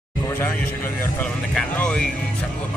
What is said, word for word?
Como saben, yo soy Claudio Arcala Monte Carlo y un saludo para